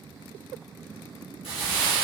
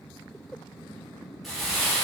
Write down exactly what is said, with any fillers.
(no speech)